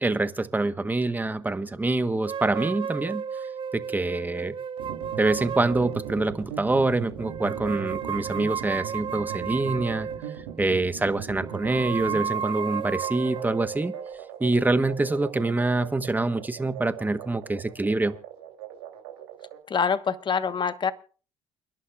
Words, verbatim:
El resto es para mi familia, para mis amigos, para mí también, de que de vez en cuando, pues, prendo la computadora y me pongo a jugar con con mis amigos, eh, así en juegos en línea, eh, salgo a cenar con ellos, de vez en cuando un barecito, algo así. Y realmente eso es lo que a mí me ha funcionado muchísimo para tener como que ese equilibrio. Claro, pues claro, marca